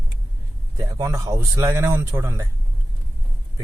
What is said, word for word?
తేకుండా house లాగానే ఉంది చూడండి.